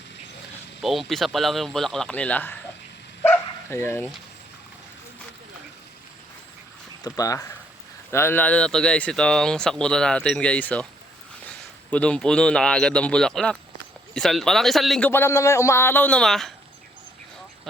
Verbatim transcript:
Paumpisa pa lang yung bulaklak nila. Ayan. Ito pa. Lalo lalo na to guys, itong sakura natin guys, oh. Punong-puno na agad ang bulaklak. Isang, parang isang linggo pa lang na may umaaraw na ma.